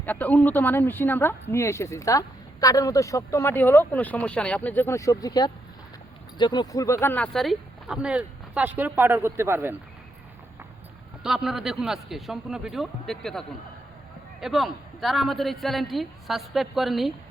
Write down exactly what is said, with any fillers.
একটা উন্নত মানের মেশিন আমরা নিয়ে এসেছি, তা কাঠের মতো শক্ত মাটি হলেও কোনো সমস্যা নেই। আপনি যে কোনো সবজি ক্ষেত, যে কোনো ফুল বাগান, নার্সারি আপনি চাষ করে পাউডার করতে পারবেন। তো আপনারা দেখুন, আজকে সম্পূর্ণ ভিডিও দেখতে থাকুন, এবং যারা আমাদের এই চ্যানেলটি সাবস্ক্রাইব করেনি